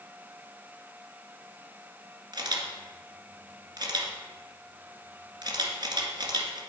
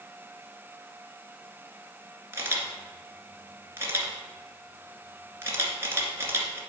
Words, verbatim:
(no speech)